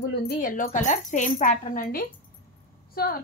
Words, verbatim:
ఉంది, yellow colour same pattern అండి. So